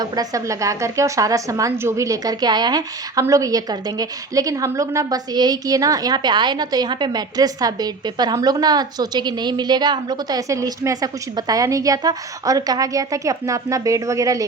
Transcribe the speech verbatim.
कपड़ा सब लगा करके और सारा सामान जो भी लेकर के आया है हम लोग ये कर देंगे। लेकिन हम लोग ना बस यही किए ना, यहाँ पे आए ना तो यहाँ पे मैट्रेस था बेड पे, पर हम लोग ना सोचे कि नहीं मिलेगा। हम लोग को तो ऐसे लिस्ट में ऐसा कुछ बताया नहीं गया था और कहा गया था कि अपना अपना बेड वगैरह ले